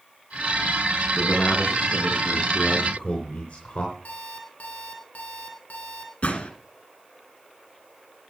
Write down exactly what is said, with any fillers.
The bananas is going to be red, cold meets hot.